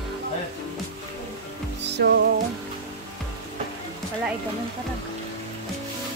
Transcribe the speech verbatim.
So, wala, eh, ganun talaga.